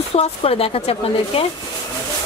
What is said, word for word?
Swatch করে দেখাচ্ছি আপনাদেরকে।